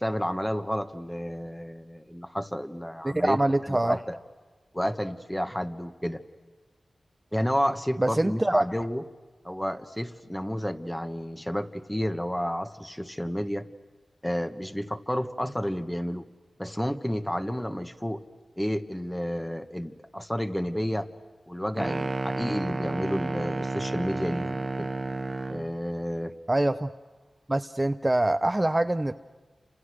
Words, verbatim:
بسبب العملية الغلط اللي اللي حصل، اللي اللي هي عملتها عملتها وقتل اه. وقتلت فيها حد وكده. يعني هو سيف بس برضه انت. مش عدو، هو سيف نموذج يعني شباب كتير اللي هو عصر السوشيال ميديا آه، مش بيفكروا في أثر اللي بيعملوه، بس ممكن يتعلموا لما يشوفوا إيه ال- الآثار الجانبية والوجع الحقيقي اللي بيعمله ال- السوشيال ميديا ليه كده. آه، ايوه فاهم. بس انت، احلى حاجه ان